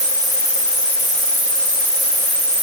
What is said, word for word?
(no speech)